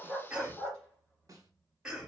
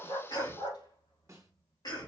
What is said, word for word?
(no speech)